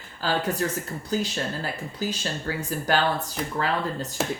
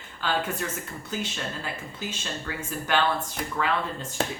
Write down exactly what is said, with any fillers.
because uh, there's a completion, and that completion brings imbalance to groundedness, to the